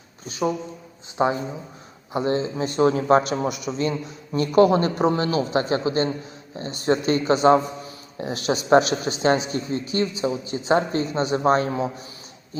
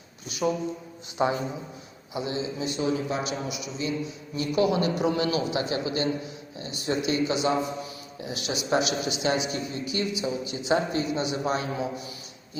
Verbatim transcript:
Пішов в стайню, але ми сьогодні бачимо, що він нікого не проминув, так як один святий казав ще з перших християнських віків, це от ті церкви їх називаємо, і